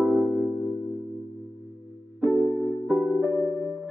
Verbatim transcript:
(no speech)